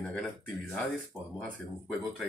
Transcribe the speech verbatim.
hagan actividades, podamos hacer un juego tradicional.